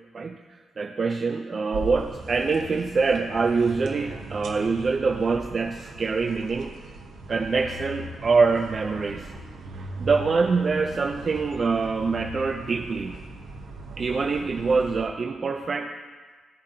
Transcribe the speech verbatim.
right? That question, uh, what ending feels sad are usually uh, usually the ones that carry meaning, connection, or memories. The one where something uh, mattered deeply, even if it was uh, imperfect.